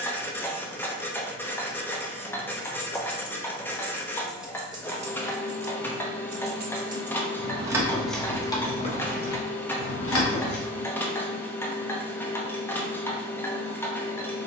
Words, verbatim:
(no speech)